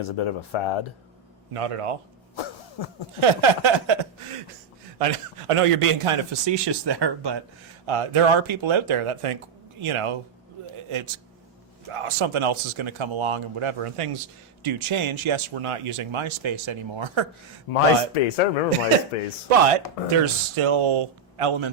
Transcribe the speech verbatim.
is a bit of a fad? Not at all. I, I know you're being kind of facetious there, but uh, there are people out there that think, you know, it's uh, something else is going to come along and whatever, and things do change. Yes, we're not using MySpace anymore. MySpace, but, I remember MySpace. But there's still elements